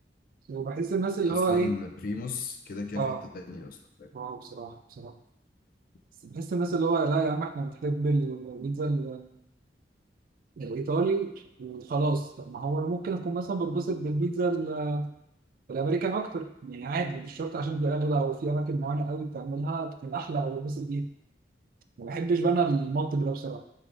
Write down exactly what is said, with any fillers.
وبحس الناس اللي هو ايه. اصلا بريموس كده كده في حته اه. تانيه اصلا، فاهم؟ اه بصراحه بصراحه. بس بحس الناس اللي هو لا يا عم احنا بنحب البيتزا ال- الايطالي وخلاص. طب ما هو أنا ممكن اكون مثلا بتبسط بالبيتزا ال- الامريكان اكتر، يعني عادي مش شرط عشان ده اغلى او في اماكن معينه قوي بتعملها تكون احلى او بتبسط بيها. ما بحبش بقى أنا المنطق ده بصراحه.